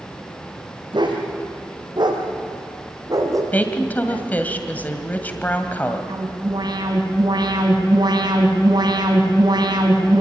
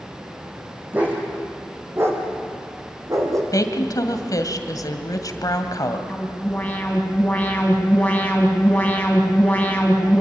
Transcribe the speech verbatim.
Bake until the fish is a rich brown color.